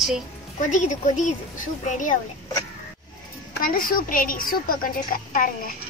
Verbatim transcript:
கொதிக்குது கொதிக்குது soup ready ஆகல வந்து சூப் ரெடி சூப்பை கொஞ்சம் பாருங்க